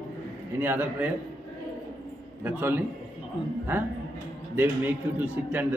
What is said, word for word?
Any other prayer? That's only? Huh? They will make you to sit and